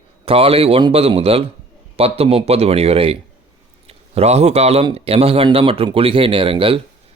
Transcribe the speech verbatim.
காலை ஒன்பது முதல் பத்து முப்பது மணி வரை. ராகு காலம், யமகண்டம் மற்றும் குளிகை நேரங்கள்